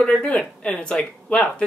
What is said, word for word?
what they're doing. And it's like, wow, this